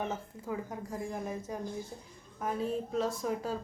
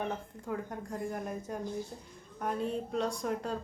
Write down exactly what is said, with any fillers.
लागतील, थोडेफार घरी घालायचे अनुवीचे, आणि प्लस स्वेटर